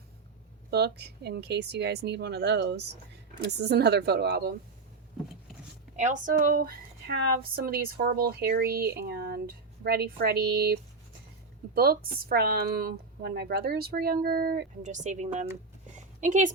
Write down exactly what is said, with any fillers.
book in case you guys need one of those. This is another photo album. I also have some of these Horrible Harry and Ready Freddy books from when my brothers were younger. I'm just saving them in case